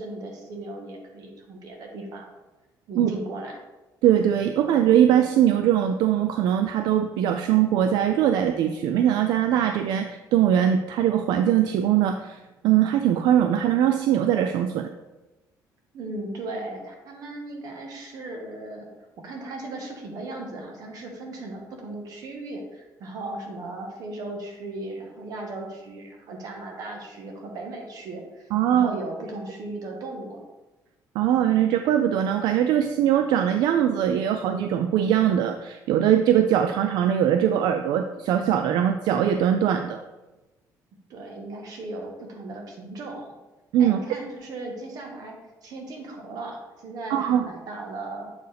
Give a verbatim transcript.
你的犀牛也可以从别的地方引进过来。对对，我感觉一般犀牛这种动物可能它都比较生活在热带的地区，没想到加拿大这边动物园它这个环境提供的，嗯，还挺宽容的，还能让犀牛在这生存。嗯，对，他们应该是，我看他这个视频的样子，好像是分成了不同的区域，然后什么非洲区，然后亚洲区，然后加拿大区和北美区，然后哦有不同区域的动物。哦，原来这怪不得呢，我感觉这个犀牛长的样子也有好几种不一样的，有的这个脚长长的，有的这个耳朵小小的，然后脚也短短的。对，应该是有不同的品种。哎，你嗯，看，就是接下来切镜头了，现在他们来到了